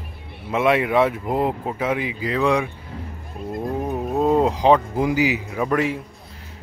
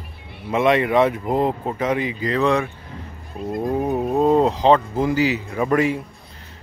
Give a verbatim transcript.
मलाई राजभोग, कोठारी घेवर, ओ हॉट बूंदी रबड़ी,